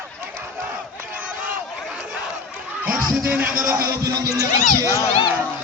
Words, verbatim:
Oxygen এগারোকে অভিনন্দন জানাচ্ছি।